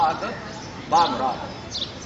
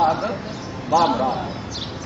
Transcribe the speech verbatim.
Baam Raat